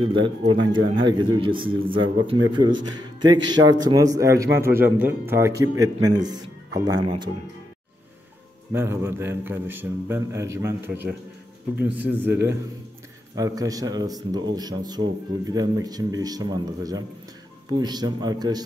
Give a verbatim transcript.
Oradan gelen herkese ücretsiz yıldızlar bakımı yapıyoruz. Tek şartımız Ercüment hocamdı. Takip etmeniz. Allah'a emanet olun. Merhaba değerli kardeşlerim. Ben Ercüment Hoca. Bugün sizlere arkadaşlar arasında oluşan soğukluğu gidermek için bir işlem anlatacağım. Bu işlem arkadaşlar